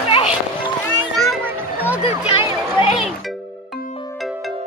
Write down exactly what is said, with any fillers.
I know where to pull the giant away.